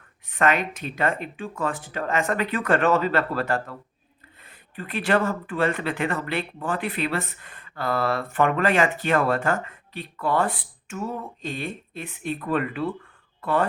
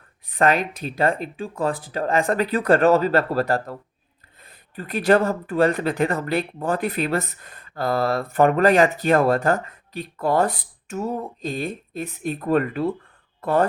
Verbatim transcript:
Sine theta into cos theta. और ऐसा मैं क्यों कर रहा हूँ अभी मैं आपको बताता हूँ। क्योंकि जब हम ट्वेल्थ में थे तो हमने एक बहुत ही फेमस फार्मूला याद किया हुआ था कि cos two A is equal to cos